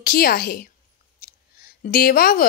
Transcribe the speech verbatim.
दुःखी आहे. देवावर